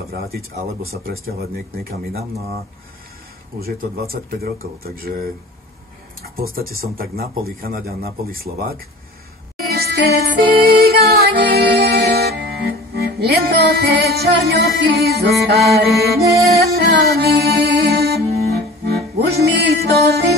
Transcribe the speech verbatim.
vrátiť alebo sa presťahovať niek- niekam inám. No a už je to dvadsaťpäť rokov, takže v podstate som tak na poli Kanaďan, na poli Slovák. Lentoté čarňochy zo starými nechami, už mi to ty